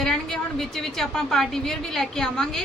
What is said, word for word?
ਰਹਿਣਗੇ। ਹੁਣ ਵਿੱਚ ਵਿੱਚ ਆਪਾਂ ਪਾਰਟੀ ਵੇਅਰ ਵੀ ਲੈ ਕੇ ਆਵਾਂਗੇ।